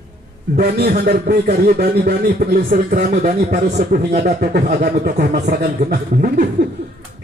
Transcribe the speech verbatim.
Dani handarpi karya dani-dani pengelis sering kerama dani para sepuh hingga ada tokoh agama tokoh masyarakat genah